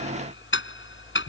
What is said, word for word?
(no speech)